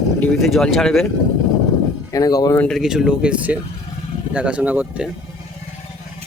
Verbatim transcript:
ডিবিতে জল ছাড়বে। এখানে গভর্নমেন্টের কিছু লোক এসছে দেখাশোনা করতে।